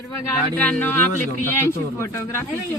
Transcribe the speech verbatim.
बघा मित्रांनो आपले प्रियांशी फोटोग्राफीचे